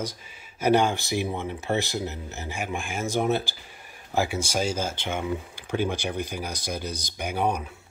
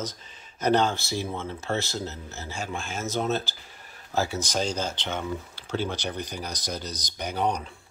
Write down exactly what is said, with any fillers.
And now I've seen one in person and, and had my hands on it. I can say that um, pretty much everything I said is bang on.